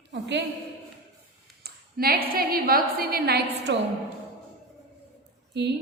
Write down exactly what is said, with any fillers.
Okay. Next, he works in a Nike store. He